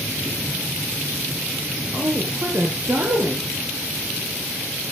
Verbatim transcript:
Oh, what a dough!